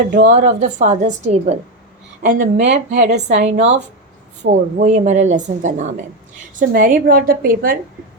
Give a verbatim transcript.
drawer of the father's table, and the map had a sign of four. वही हमारा lesson का नाम है. So Mary brought the paper